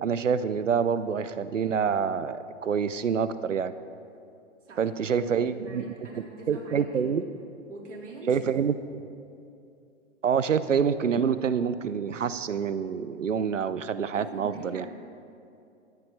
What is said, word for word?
انا شايف ان ده برضه هيخلينا كويسين اكتر يعني. صح. فانت شايفه ايه؟ شايفه اتفق ايه؟ معاك. وكمان شايفه ايه ممكن- اه شايفه ايه ممكن يعملوا تاني، ممكن يحسن من يومنا او يخلي حياتنا افضل يعني.